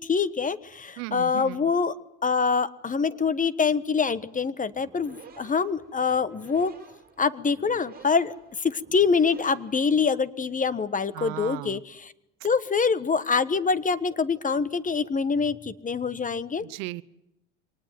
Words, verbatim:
ठीक है। हुँ, अ, हुँ, हुँ, हुँ। वो अ, हमें थोड़ी टाइम के लिए एंटरटेन करता है, पर हम अ, वो आप देखो ना, हर साठ मिनट आप डेली अगर टीवी या मोबाइल को दोगे, हाँ, तो फिर वो आगे बढ़ के आपने कभी काउंट किया कि एक महीने में कितने हो जाएँगे? जी।